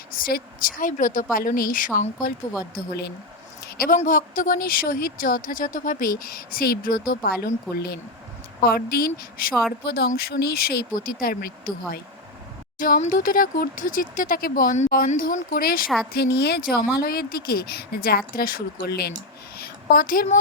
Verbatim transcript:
স্বেচ্ছায় ব্রত পালনেই সংকল্পবদ্ধ হলেন এবং ভক্তগণের সহিত যথাযথভাবে সেই ব্রত পালন করলেন। পরদিন সর্পদংশনে সেই পতিতার মৃত্যু হয়। যমদূতরা ক্রুদ্ধচিত্তে তাকে বন্ধন করে সাথে নিয়ে যমালয়ের দিকে যাত্রা শুরু করলেন। পথের